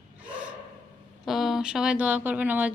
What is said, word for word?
তো সবাই দোয়া করবেন আমার